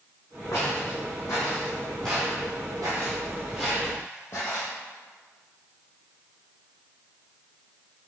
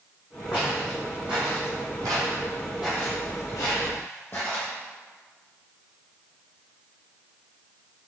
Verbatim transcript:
(no speech)